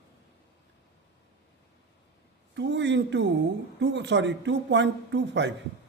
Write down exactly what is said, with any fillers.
two into two sorry two point two five